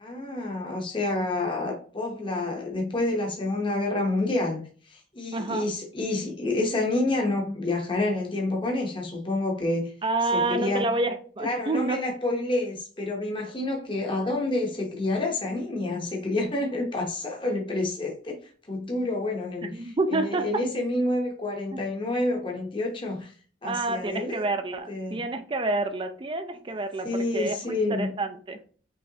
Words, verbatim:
Ah, o sea, vos la, después de la Segunda Guerra Mundial. Y, y, Ajá. s- y s- y esa niña no viajará en el tiempo con ella, supongo que se Ah, no te cría. la voy a... Claro, no me No. la spoilees, pero me imagino que ¿a dónde se criará esa niña? ¿Se criará en el pasado, en el presente, futuro? Bueno, en el, en, e- en ese mil novecientos cuarenta y nueve o cuarenta y ocho Ah, hacia tienes que verla, adelante. tienes que verla, tienes que verla Sí, porque es muy sí. interesante.